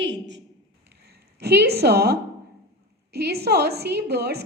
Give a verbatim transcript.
He saw he saw seabirds